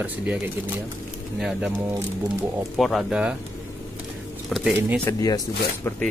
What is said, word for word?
tersedia kayak gini ya. Ini ada mau bumbu opor, ada seperti ini, sedia juga seperti